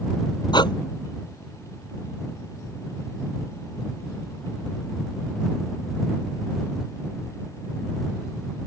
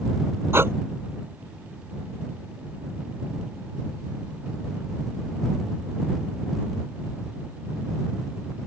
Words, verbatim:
(no speech)